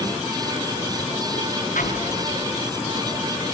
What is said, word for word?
(no speech)